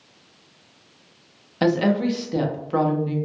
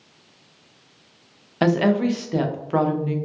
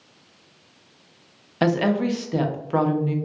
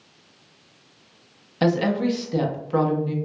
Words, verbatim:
As every step brought a new